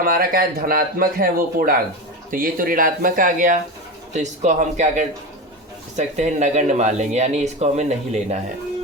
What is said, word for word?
हमारा क्या है, धनात्मक है वो पूर्णांक, तो ये तो ऋणात्मक आ गया, तो इसको हम क्या कर सकते हैं, नगण्य मान लेंगे, यानी इसको हमें नहीं लेना है।